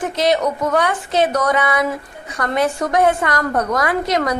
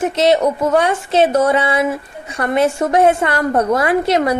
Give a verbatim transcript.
के उपवास के दौरान हमें सुबह शाम भगवान के मंदिर